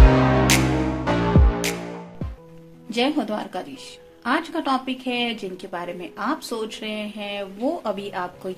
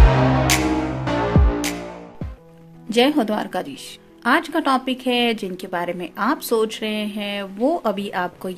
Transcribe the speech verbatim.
जय हो द्वारकाधीश। आज का टॉपिक है जिनके बारे में आप सोच रहे हैं वो अभी आपको